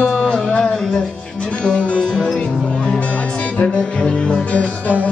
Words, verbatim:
Let me go away.